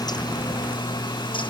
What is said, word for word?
(no speech)